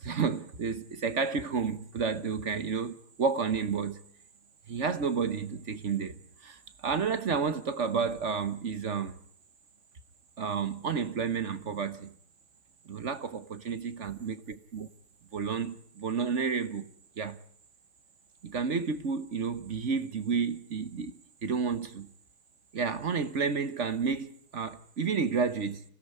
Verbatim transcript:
There's a psychiatric home that they can, you know, work on him, but he has nobody to take him there. Another thing I want to talk about um, is um, um, unemployment and poverty. You know, lack of opportunity can make people vulner- vulnerable. Yeah, it can make people, you know, behave the way they, they, they don't want to. Yeah, unemployment can make uh, even a graduate.